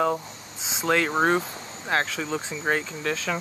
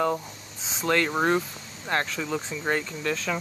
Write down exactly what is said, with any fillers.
Slate roof actually looks in great condition.